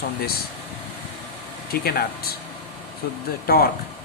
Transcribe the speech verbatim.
on this chicken nut. So the torque